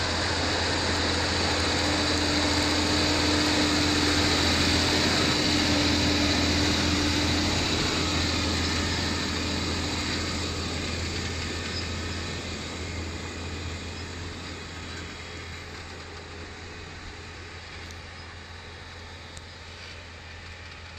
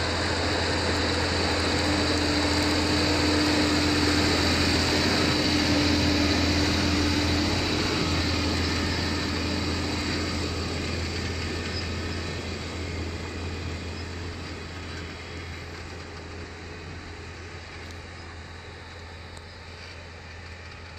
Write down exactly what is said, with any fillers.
(no speech)